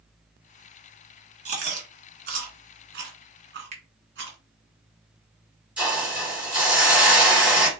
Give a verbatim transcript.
(no speech)